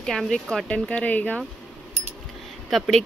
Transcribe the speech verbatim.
Cambric cotton का रहेगा। कपड़े